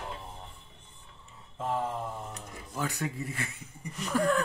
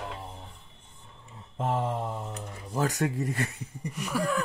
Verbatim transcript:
आ, वर्ष गिर गई।